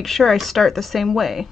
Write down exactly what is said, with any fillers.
Make sure I start the same way.